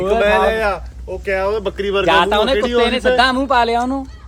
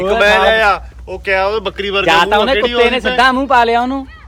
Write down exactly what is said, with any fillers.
ਇੱਕ ਮੈਂ ਲਿਆ ਉਹ ਕਿਆ ਉਹ ਬੱਕਰੀ ਵਰਗਾ ਮੂੰਹ ਕਿਹੜੀ ਉਹ ਸਿੱਧਾ ਮੂੰਹ ਪਾ ਲਿਆ ਉਹਨੂੰ